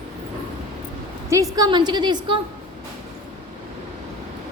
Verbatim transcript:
తీసుకో, మంచిగా తీసుకో.